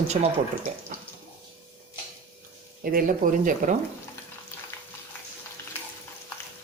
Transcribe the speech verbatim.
கொஞ்சமாக போட்டிருக்கேன். இதெல்லாம் பொரிஞ்ச அப்புறம்